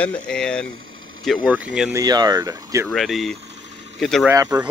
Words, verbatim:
and get working in the yard. Get ready, get the wrapper